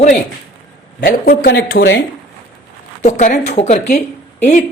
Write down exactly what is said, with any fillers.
हो रहे हैं, बिल्कुल कनेक्ट हो रहे हैं, तो करंट होकर के एक